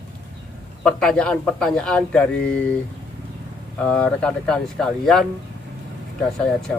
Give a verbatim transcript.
pertanyaan-pertanyaan dari rekan-rekan uh, sekalian sudah saya jawab.